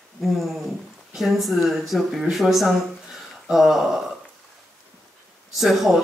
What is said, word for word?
嗯，片子就比如说像，呃，最后